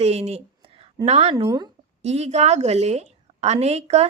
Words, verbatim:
ನಾನು ಈಗಾಗಲೇ ಅನೇಕ